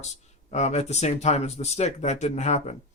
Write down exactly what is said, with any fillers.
um, at the same time as the stick. That didn't happen.